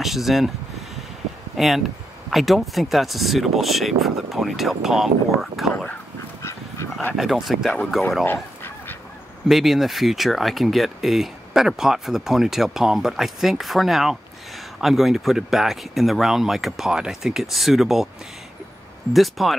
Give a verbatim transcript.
lashes in. And I don't think that's a suitable shape for the ponytail palm or color. I, I don't think that would go at all. Maybe in the future I can get a better pot for the ponytail palm, but I think for now I'm going to put it back in the round mica pot. I think it's suitable. This pot